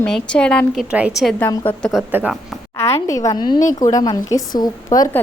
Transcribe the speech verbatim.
Make చేయడానికి try చేద్దాం కొత్త కొత్తగా. అండ్ ఇవన్నీ కూడా మనకి సూపర్